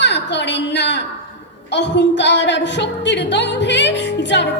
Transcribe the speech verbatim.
করেন না। অহংকার আর শক্তির দম্ভে যার